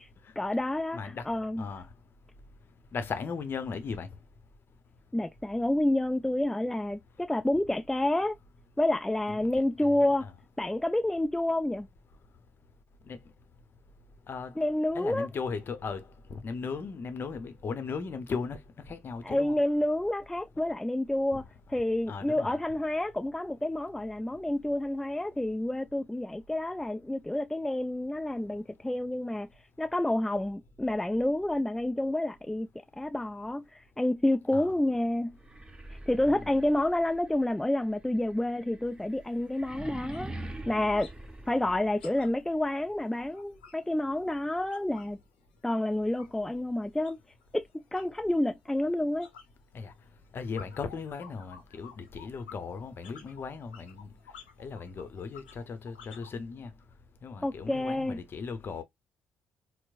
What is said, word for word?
Cỡ đó đó. Mà đặc, ờ. à, đặc sản ở Quy Nhơn là cái gì vậy? Đặc sản ở Quy Nhơn tôi hỏi là chắc là bún chả cá với lại là nem chua. À. Bạn có biết nem chua không nhỉ? Nem, uh, nem nướng là nem chua thì tôi ờ uh, nem nướng nem nướng thì biết. Ủa nem nướng với nem chua nó nó khác nhau chứ? Ê, nem nướng nó khác với lại nem chua thì à, như ở Thanh Hóa cũng có một cái món gọi là món nem chua Thanh Hóa, thì quê tôi cũng vậy. Cái đó là như kiểu là cái nem nó làm bằng thịt heo nhưng mà nó có màu hồng, mà bạn nướng lên bạn ăn chung với lại chả bò, ăn siêu cuốn luôn nha. Thì tôi thích ăn cái món đó lắm. Nói chung là mỗi lần mà tôi về quê thì tôi phải đi ăn cái món đó, mà phải gọi là kiểu là mấy cái quán mà bán mấy cái món đó là toàn là người local ăn không mà, chứ ít có khách du lịch ăn lắm luôn á. À, vậy bạn có cái quán nào mà kiểu địa chỉ local đúng không? Bạn biết mấy quán không? Bạn ấy là bạn gửi gửi cho cho cho cho, cho tôi xin nha. Nếu mà okay. Kiểu mấy quán mà địa chỉ local.